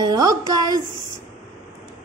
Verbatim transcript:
Hello guys,